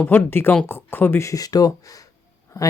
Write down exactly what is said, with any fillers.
ভর্তিকক্ষ বিশিষ্ট